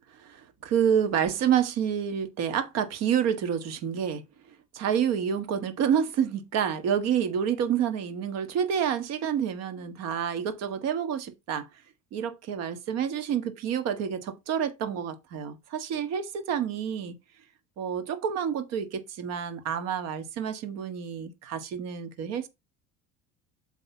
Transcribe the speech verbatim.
그 말씀하실 때 아까 비유를 들어 주신 게 자유 이용권을 끊었으니까 여기 놀이동산에 있는 걸 최대한 시간 되면은 다 이것저것 해 보고 싶다. 이렇게 말씀해 주신 그 비유가 되게 적절했던 것 같아요. 사실 헬스장이 뭐 조그만 곳도 있겠지만 아마 말씀하신 분이 가시는 그 헬스